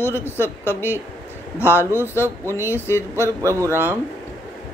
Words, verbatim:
सब कभी भालू सब उन्हीं सिर पर प्रभु राम।